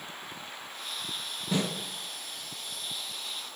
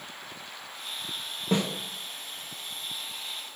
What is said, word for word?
(no speech)